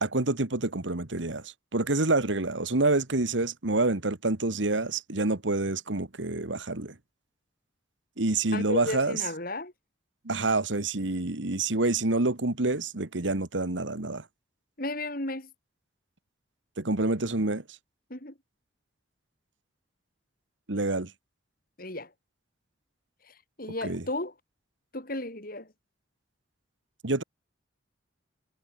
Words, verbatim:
¿A cuánto tiempo te comprometerías? Porque esa es la regla. O sea, una vez que dices, me voy a aventar tantos días, ya no puedes como que bajarle. Y si lo ¿Tantos días sin bajas, hablar? ajá, o sea, y si, y si, güey, si no lo cumples, de que ya no te dan nada, nada. Maybe un mes. Te comprometes un mes, Ujú. legal. Y ya. Y ya, Ok. ¿tú? ¿Tú qué elegirías? Yo